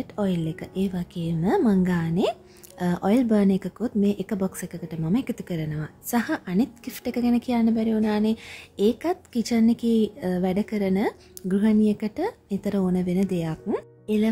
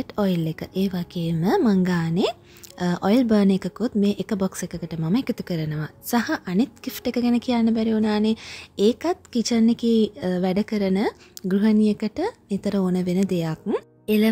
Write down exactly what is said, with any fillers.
Oil එක. ඒ වගේම මං ගානේ ඔයිල් බර්න් එකකුත් මේ එක බොක්ස් එකකට මම එකතු කරනවා. සහ අනිත් gift එක ගැන කියන්න බැරි වුණානේ. ඒකත් කිචන් එකේ වැඩ කරන ගෘහණියකට නිතර ඕන වෙන දෙයක්.